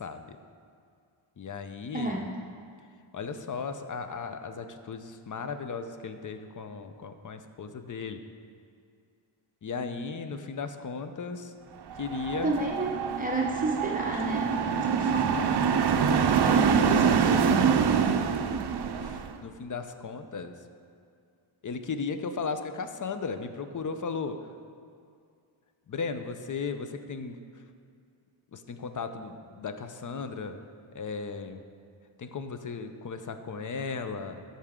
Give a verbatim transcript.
sabe? E aí, É. olha só as, a- a- as atitudes maravilhosas que ele teve com, com, com a esposa dele. E aí, no fim das contas, queria. Também era de se esperar, né? No fim das contas, ele queria que eu falasse com a Cassandra. Me procurou, falou: Breno, você, você que tem, você tem contato da Cassandra, é, tem como você conversar com ela?